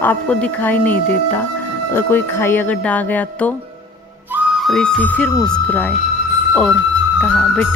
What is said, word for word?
आपको दिखाई नहीं देता, अगर कोई खाई अगर डाल गया तो ऋषि फिर मुस्कुराए और कहा, बेटा